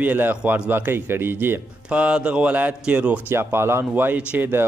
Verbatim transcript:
له خوارځواکۍ کړېږي. په دغه ولایت کې روغتیا پالان وایي چې د